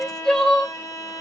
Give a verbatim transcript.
No.